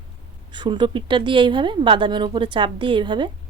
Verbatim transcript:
উল্টো পিঠটা দিয়ে এইভাবে বাদামের উপরে চাপ দিয়ে এইভাবে